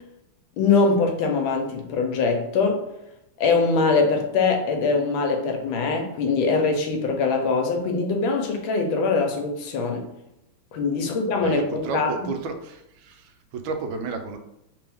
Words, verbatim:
non portiamo avanti il progetto, è un male per te ed è un male per me, quindi è reciproca la cosa, quindi dobbiamo cercare di trovare la soluzione. Quindi discutiamone Eh, con purtroppo, calma. purtro- purtroppo per me la, con-